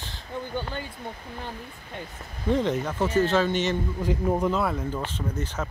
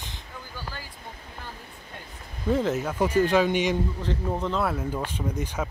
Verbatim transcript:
Well, we've got loads more coming around the east coast. Really? I thought yeah. it was only in, was it Northern Ireland or something this happened?